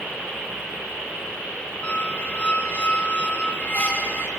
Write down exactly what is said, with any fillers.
(no speech)